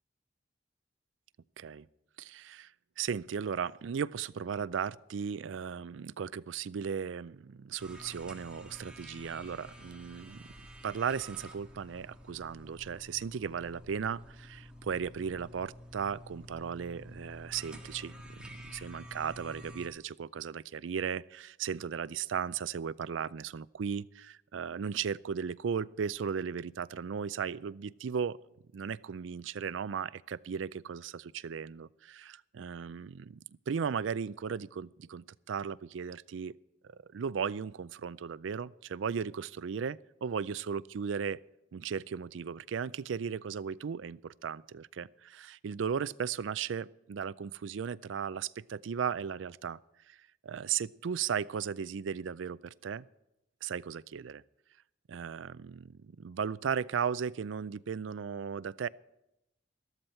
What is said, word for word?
Okay. Senti, allora, io posso provare a darti, ehm, qualche possibile, mhmm, soluzione o strategia. Allora, mhmm, parlare senza colpa né accusando, cioè se senti che vale la pena puoi riaprire la porta con parole, ehm, semplici. Mhmm, "Mi sei mancata, vorrei capire se c'è qualcosa da chiarire, sento della distanza, se vuoi parlarne sono qui, ehm, non cerco delle colpe, solo delle verità tra noi." Sai, l'obiettivo non è convincere, no, ma è capire che cosa sta succedendo. Ehm, prima magari ancora di con di contattarla puoi chiederti: ehm: "Lo voglio un confronto davvero? Cioè voglio ricostruire o voglio solo chiudere un cerchio emotivo?" Perché anche chiarire cosa vuoi tu è importante, perché il dolore spesso nasce dalla confusione tra l'aspettativa e la realtà. Ehm, se tu sai cosa desideri davvero per te, sai cosa chiedere. Ehm, valutare cause che non dipendono da te